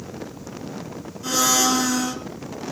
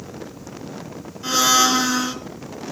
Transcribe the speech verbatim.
(no speech)